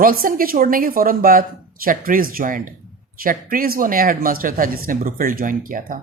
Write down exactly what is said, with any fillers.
रॉल्सन के छोड़ने के फौरन बाद चैट्रीज ज्वाइंड। चैट्रीज वो नया हेडमास्टर था जिसने ब्रुकफील्ड ज्वाइन किया था।